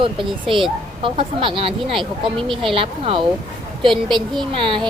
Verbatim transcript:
โดนปฏิเสธเพราะเขาสมัครงานที่ไหนเขาก็ไม่มีใครรับเขาจนเป็นที่มาแห่ง